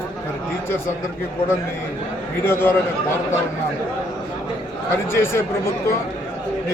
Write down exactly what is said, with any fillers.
మరి టీచర్స్ అందరికీ కూడా మీ మీడియా ద్వారా నేను కోరుతా ఉన్నాను. పనిచేసే ప్రభుత్వం